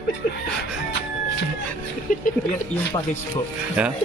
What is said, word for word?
Yung package po. Yeah?